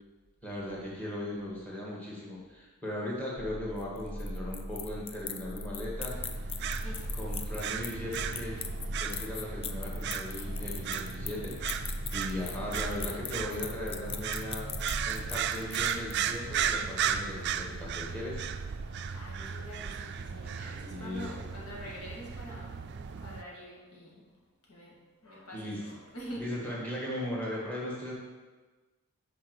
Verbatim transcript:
La verdad que quiero ir, me gustaría muchísimo. Pero ahorita creo que me voy a concentrar un poco en terminar mi maleta, comprarme mi jet ski. Tengo que ir a la terminal a comprar el, el, el billete y viajar. La verdad que te voy a traer también a un café bien delicioso y aparte del del café. ¿Quieres? Cuando, cuando regreses para cuadrar y, y que me, me Y pases. listo. Listo, tranquila que me moraré por ahí unos tres